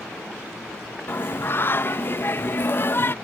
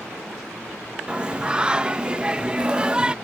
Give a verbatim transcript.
(no speech)